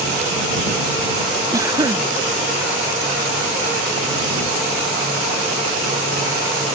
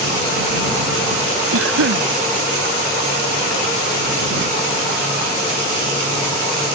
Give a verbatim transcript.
(no speech)